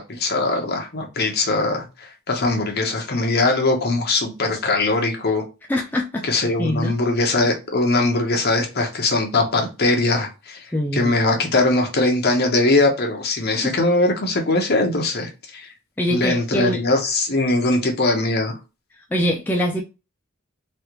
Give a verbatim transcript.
Pizza, la verdad. La pizza, las hamburguesas, que me diga algo como súper calórico, que sea Sí, una ¿no? hamburguesa, de- una hamburguesa de estas que son taparterias, que Sí. me va a quitar unos treinta años de vida, pero si me dice que no va a haber consecuencias, entonces Oye, le que, que, entraría sin ningún tipo de miedo. oye, que la